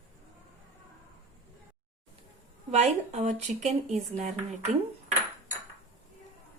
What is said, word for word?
While our chicken is marinating,